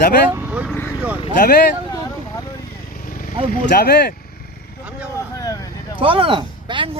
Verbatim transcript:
যাবে যাবে যাবে চলো না।